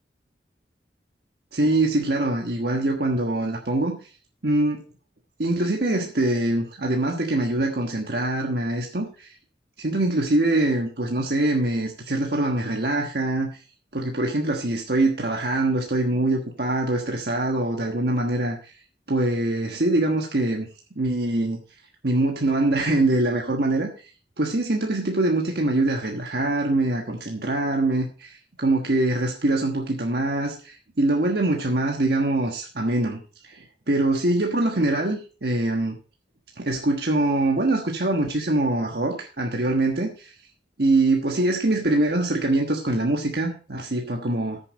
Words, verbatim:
Sí, sí, claro, igual yo cuando la pongo, mm, inclusive, este, además de que me ayuda a concentrarme a esto, siento que inclusive, pues no sé, me, de cierta forma me relaja, porque por ejemplo, si estoy trabajando, estoy muy ocupado, estresado, o de alguna manera, pues sí, digamos que mi, mi mood no anda de la mejor manera, pues sí, siento que ese tipo de música me ayuda a relajarme, a concentrarme, como que respiras un poquito más y lo vuelve mucho más, digamos, ameno. Pero sí, yo por lo general, em, escucho, bueno, escuchaba muchísimo rock anteriormente y pues sí, es que mis primeros acercamientos con la música, así fue como